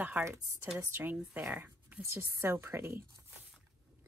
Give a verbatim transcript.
the hearts to the strings there. It's just so pretty.